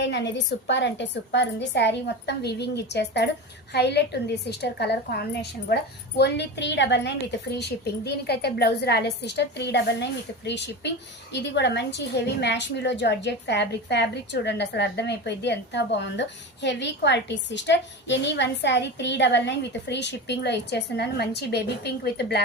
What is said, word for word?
అనేది సూపర్ అంటే సూపర్ ఉంది. శారీ మొత్తం వీవింగ్ ఇచ్చేస్తాడు. హైలైట్ ఉంది సిస్టర్. కలర్ కాంబినేషన్ కూడా only three double nine with free shipping. దీనికైతే బ్లౌజ్ రాలేదు sister. Three double nine with free shipping. ఇది కూడా మంచి హెవీ మ్యాష్మీలో జార్జెట్ ఫ్యాబ్రిక్. ఫ్యాబ్రిక్ చూడండి అసలు అర్థమైపోయింది ఎంత బాగుందో. Heavy quality sister. Any one sari three double nine with free shipping లో ఇచ్చేస్తున్నాను. మంచి బేబీ పింక్ విత్ బ్లాక్